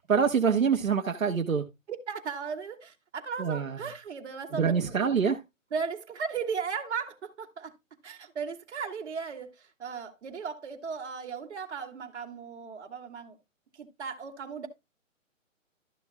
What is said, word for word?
Padahal situasinya masih sama Kakak gitu? Iya, waktu itu aku langsung, Wah, "Hah?" Gitu, langsung berani bener-bener sekali ya. berani sekali dia emang. Berani sekali dia gitu. Eee, jadi waktu itu, eee, ya udah kalau memang kamu apa, memang kita oh kamu udah